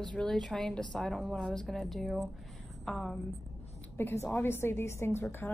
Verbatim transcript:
I was really trying to decide on what I was gonna do, um, because obviously these things were kind of